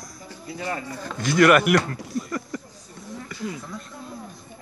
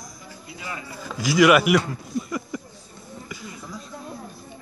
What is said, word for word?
Генеральным. Генеральным.